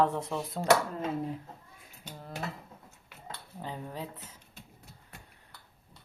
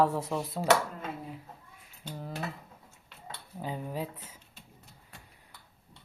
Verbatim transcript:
fazlası olsun da. Aynen. Hmm. Evet.